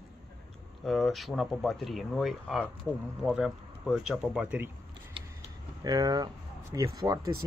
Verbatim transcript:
uh, și una pe baterie. Noi acum o aveam pe cea pe baterie. Uh, e foarte simplu.